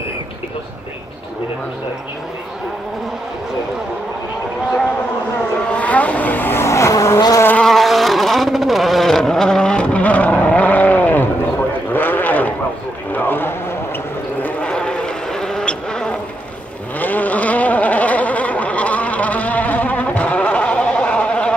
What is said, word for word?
It doesn't need to win every stage.